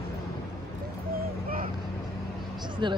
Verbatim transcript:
She's gonna